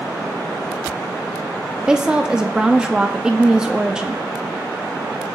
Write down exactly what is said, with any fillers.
Basalt is a brownish rock of igneous origin.